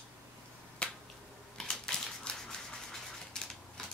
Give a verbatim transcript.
(no speech)